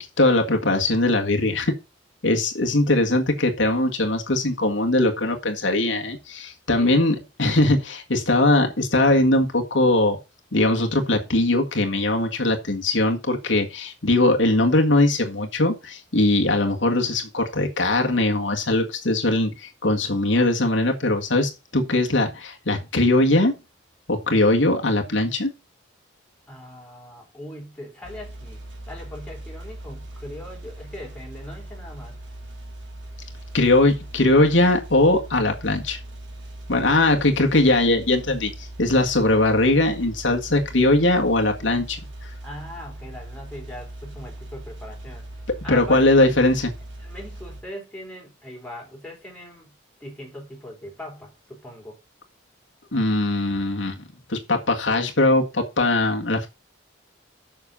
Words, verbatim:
Toda la preparación de la birria. Es, es interesante que tenemos muchas más cosas en común de lo que uno pensaría, ¿eh? También estaba, estaba viendo un poco, digamos, otro platillo que me llama mucho la atención porque, digo, el nombre no dice mucho y a lo mejor no sé, es un corte de carne o es algo que ustedes suelen consumir de esa manera, pero ¿sabes tú qué es la, la criolla o criollo a la plancha? Ah, uy, te sale así. Dale, porque aquí lo único criollo, es que depende, no dice nada más. Crioll- criolla o a la plancha. Bueno, ah, ok, creo que ya, ya, ya entendí. Es la sobrebarriga en salsa criolla o a la plancha. Ah, ok, dale, no sé, ya es como el tipo de preparación. Pe- Ah, Pero ¿cuál es la bueno, diferencia? en México ustedes tienen, ahí va, ustedes tienen distintos tipos de papa, supongo. Mm, pues papa hash, bro, papa... la-